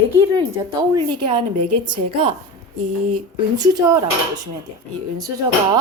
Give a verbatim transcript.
얘기를 이제 떠올리게 하는 매개체가 이 은수저라고 보시면 돼요. 이 은수저가